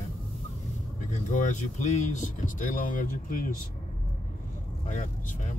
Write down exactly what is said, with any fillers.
You can go as you please. You can stay long as you please. I got this family.